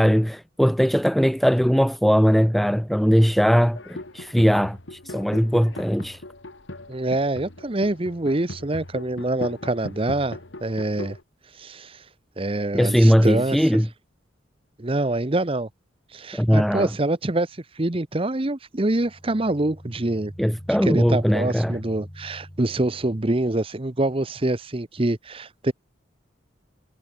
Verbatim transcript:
O importante é estar conectado de alguma forma, né, cara? Pra não deixar esfriar. Acho que isso é o mais importante. É, eu também vivo isso, né, com a minha irmã lá no Canadá, é, E é, a a sua irmã tem distância. filho? Não, ainda não. Mas, pô, Ah, se ela tivesse filho, então aí eu, eu ia ficar maluco de, ia de ficar querer estar louco, né, próximo cara? do, dos seus sobrinhos, assim, igual você, assim, que